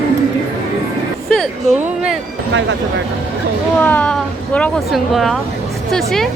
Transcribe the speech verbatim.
스 노우맨 말 같아 말다. 우와 뭐라고 쓴 거야? 스투시?